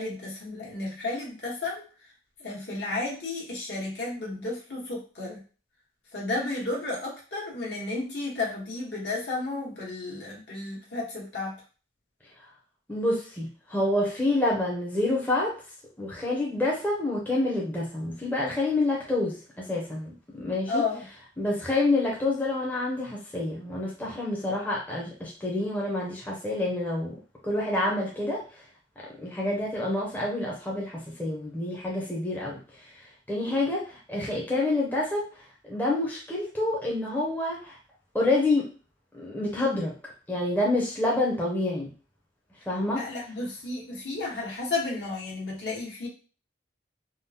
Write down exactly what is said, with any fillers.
الدسم، لان الخالي الدسم في العادي الشركات بتضيف له سكر، فده بيضر اكتر من ان انتي تاخديه بدسمه بال بالفاتس بتاعته. بصي هو في لبن زيرو فاتس وخالي الدسم وكامل الدسم، وفي بقى خالي من اللاكتوز اساسا ماشي. اه بس خالي من اللاكتوز ده لو انا عندي حساسيه، وانا استحرم بصراحه أش- اشتريه وانا ما عنديش حساسيه، لان لو كل واحد عمل كده الحاجات دي هتبقى ناقصه قوي لاصحاب الحساسيه، ودي حاجه سيفير قوي. تاني حاجه خ- كامل الدسم ده مشكلته ان هو اوريدي متهدرج، يعني ده مش لبن طبيعي، فاهمه؟ لا لا، بصي في على حسب النوع، يعني بتلاقي في